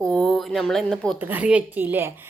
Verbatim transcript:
ഓ നമ്മൾ ഇന്ന് പോത്തുകറി വെച്ചില്ലേ.